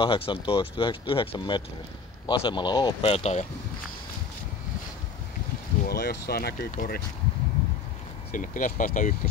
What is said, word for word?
kahdeksantoista, yhdeksänkymmentäyhdeksän metriä. Vasemmalla O P:tä ja tuolla jossain näkyy kori. Sinne pitäisi päästä ykkös.